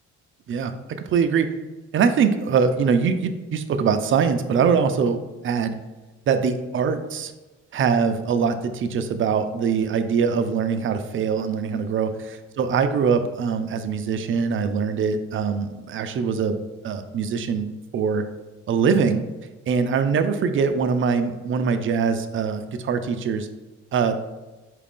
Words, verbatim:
Yeah, I completely agree, and I think, uh, you know, you you you spoke about science, but I would also add that the arts have a lot to teach us about the idea of learning how to fail and learning how to grow. So I grew up, um, as a musician, I learned it, um, actually was a a musician for a living, and I'll never forget one of my one of my jazz, uh, guitar teachers, uh